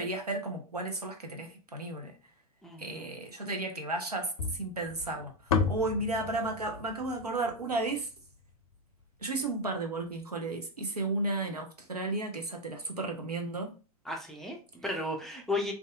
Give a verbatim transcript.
deberías ver como cuáles son las que tenés disponibles. Uh-huh. Eh, yo te diría que vayas sin pensarlo. Uy, mirá, pará, me, acabo, me acabo de acordar. Una vez, yo hice un par de Working Holidays. Hice una en Australia, que esa te la súper recomiendo. ¿Ah, sí? Pero, oye,